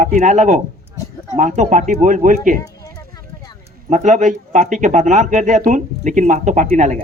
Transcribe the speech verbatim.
Party ना लगो, Mahato party बोल बोल के मतलब पार्टी के बदनाम कर दिया तुम, लेकिन महतो पार्टी ना लगा।